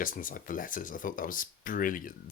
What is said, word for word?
just inside the letters. I thought that was brilliant.